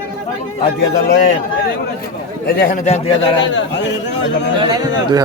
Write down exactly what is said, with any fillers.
আর দুই হাজার লয়েন এই যে এখানে দেন দুই হাজার